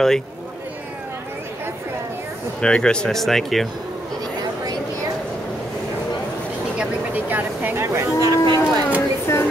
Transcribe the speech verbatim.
Charlie. Merry Christmas, thank you. Did he have reindeer? I think everybody got a penguin. Everyone got a penguin.